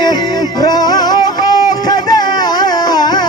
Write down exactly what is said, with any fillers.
Ram खदा